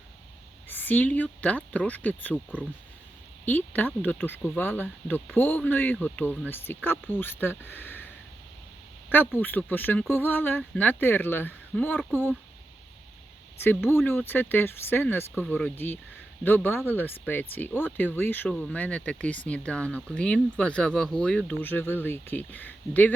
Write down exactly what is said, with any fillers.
сіллю та трошки цукру. І так дотушкувала до повної готовності. Капуста. Капусту пошинкувала, натерла моркву, цибулю, це теж все на сковороді. Добавила спецій. От і вийшов у мене такий сніданок. Він за вагою дуже великий.